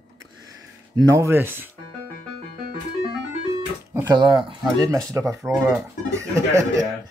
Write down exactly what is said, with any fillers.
Novice. Look at that. I did mess it up after all that.